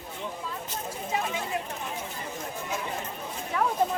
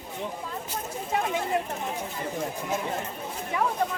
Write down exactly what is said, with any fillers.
જાઓ તમારે